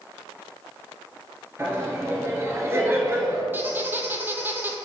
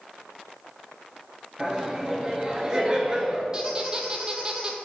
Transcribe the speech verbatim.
(no speech)